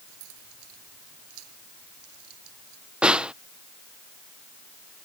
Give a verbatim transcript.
(no speech)